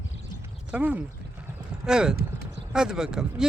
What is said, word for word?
Tamam mı? Evet. Hadi bakalım.